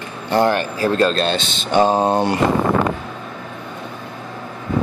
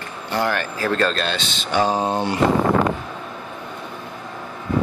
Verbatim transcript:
Alright, here we go, guys. Um...